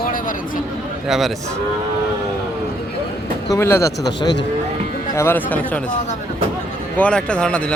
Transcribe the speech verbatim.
Average Comilla যাচ্ছে দর্শক, এই যে এভারেজ কালেকশন গড় একটা ধারণা দিলাম।